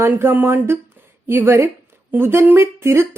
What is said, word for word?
நான்காம் ஆண்டு இவர் முதன்மை திரு